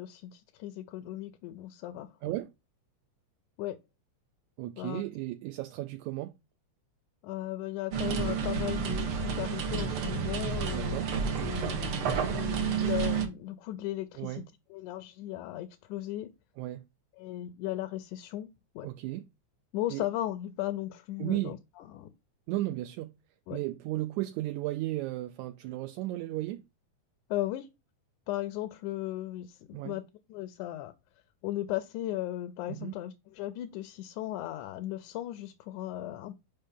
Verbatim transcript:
Aussi une petite crise économique, mais bon, ça va. Ah ouais? Ouais. OK Ben et et ça se traduit comment? Heu, bah, il y a quand même, heu, pas mal de «précarité» entre D'accord. guillemets, heu, le le coût de Ouais. l'électricité, de l'énergie a explosé Ouais. et il y a la récession, ouais. OK Bon, ça et va, on n'est pas non plus, heu, dans Oui. un Non, non, bien sûr, Ouais. mais pour le coup, est-ce que les loyers, heu, enfin, tu le ressens dans les loyers? Heu, oui. Par exemple, heu, s Ouais. maintenant, heu, ça on est passé, heu, par Mmh exemple, mh. dans la ville où j'habite, de six cents à neuf cents juste pour, heu, un